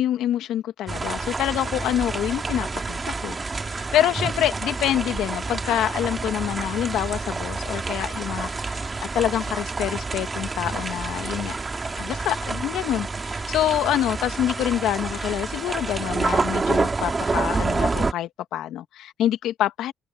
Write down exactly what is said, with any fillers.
Yung emosyon ko talaga. So, talagang kung ano ko, yun pinapakita ko. Pero siyempre depende din 'no, pagka alam ko naman na halimbawa sa boss or kaya yung mga, ah, talagang karespe-respetong tao na yun nga, basta yung gano'n. So ano, ta's hindi ko rin gaano kakilala, siguro gano'n na medyo magpapaka-ano ako kahit papaano, na hindi ko ipapahal